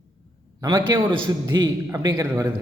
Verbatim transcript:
நமக்கே ஒரு சுத்தி அப்படிங்கிறது வருது.